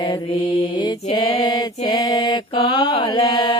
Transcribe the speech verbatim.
Riche, che, cole.